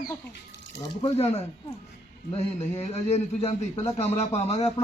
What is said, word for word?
ਰੱਬ ਕੋਲ ਜਾਣਾ? ਨਹੀਂ ਨਹੀਂ ਅਜੇ ਨਹੀਂ ਤੂੰ ਜਾਂਦੀ, ਪਹਿਲਾਂ ਕਮਰਾ ਪਾਵਾਂਗੇ ਆਪਣਾ।